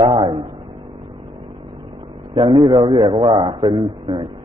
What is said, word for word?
ได้อย่างนี้เราเรียกว่าเป็น